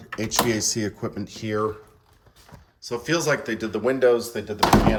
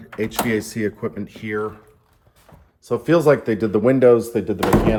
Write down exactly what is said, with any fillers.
H V A C equipment here. So it feels like they did the windows, they did the mechanical.